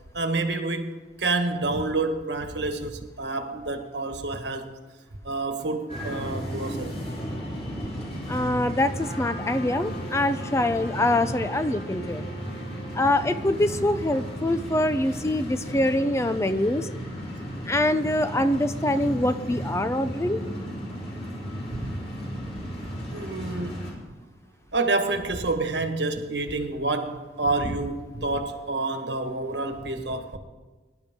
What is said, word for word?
Uh, maybe we can download translations app that also has uh, food uh, glossary. Uh, that's a smart idea. I'll try. Uh, sorry, I'll look into it. Uh, it would be so helpful for you see deciphering uh, menus and uh, understanding what we are ordering. Uh, definitely. So behind just eating, what are your thoughts on the overall piece of